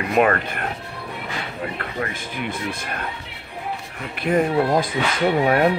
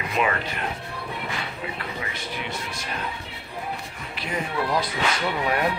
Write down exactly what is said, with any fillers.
Mark. My Christ Jesus. Okay, we're lost in Sodaland.